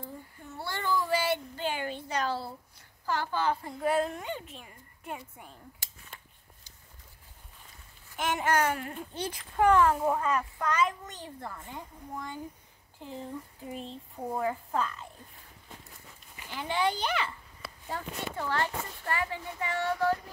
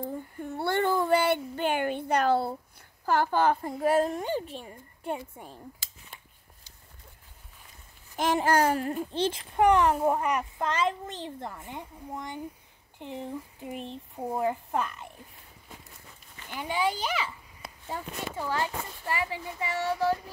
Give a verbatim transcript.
little red berries that'll pop off and grow new ginseng. And um, each prong will have five leaves on it. One, two, three, four, five. And uh, yeah. Don't forget to like, subscribe, and hit that little notification.